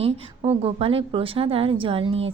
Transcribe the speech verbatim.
ও গোপালের প্রসাদ আর জল নিয়ে